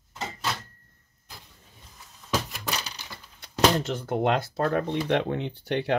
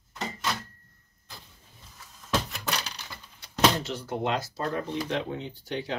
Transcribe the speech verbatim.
And just the last part, I believe, that we need to take out.